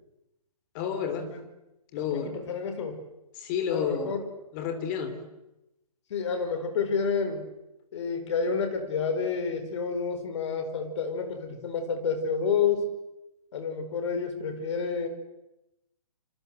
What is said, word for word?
Oh, ¿verdad? ¿Te pones a Lo, pensar en eso? sí, A lo lo, mejor, los reptilianos. sí, a lo mejor prefieren eh, que haya una cantidad de C O dos más alta, una concentración más alta de C O dos. A lo mejor ellos prefieren